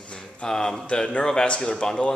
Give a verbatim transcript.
Mm-hmm. um, the neurovascular bundle